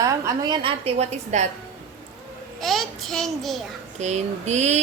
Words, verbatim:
Ang ano yan ate? What is that? It's candy. Candy.